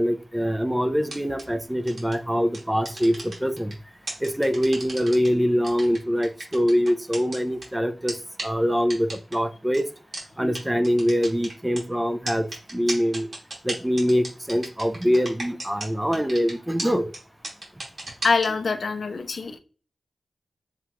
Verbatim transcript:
like uh, I'm always been uh, fascinated by how the past shapes the present. It's like reading a really long indirect story with so many characters uh, along with a plot twist. Understanding where we came from helps me make, like me make sense of where we are now and where we can go. I love that analogy.